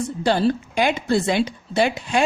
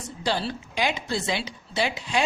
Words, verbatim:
done at present that have